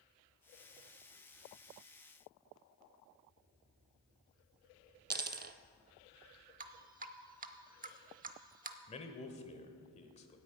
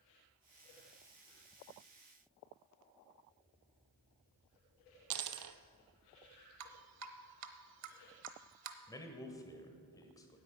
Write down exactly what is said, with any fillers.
Many wolf here, he exclaimed.